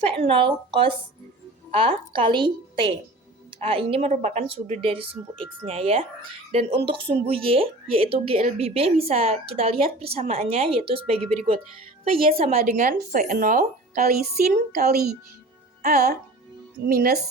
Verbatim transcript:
V nol cos A kali T. A ini merupakan sudut dari sumbu X-nya ya. Dan untuk sumbu Y, yaitu G L B B, bisa kita lihat persamaannya yaitu sebagai berikut. V Y sama dengan V nol kali sin kali A minus